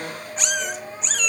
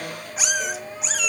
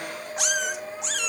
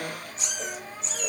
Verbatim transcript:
(no speech)